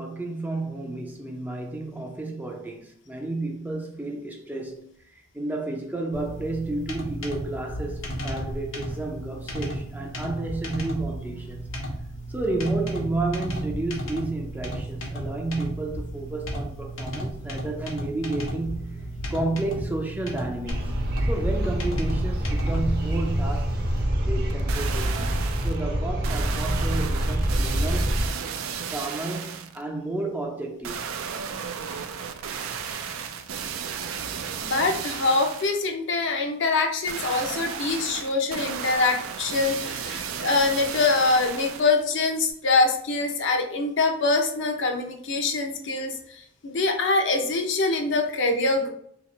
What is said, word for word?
Working from home is minimizing office politics. Many people feel stressed in the physical workplace due to ego classes, favoritism, gossip, and unnecessary competitions. So, remote environments reduce these interactions, allowing people to focus on performance rather than navigating complex social dynamics. So, when communications become more task based and focused, so the work atmosphere becomes cleaner, calmer, and more objective. But office inter- interactions also teach social interaction, uh, nego- uh, negotiation uh, skills, and interpersonal communication skills. They are essential in the career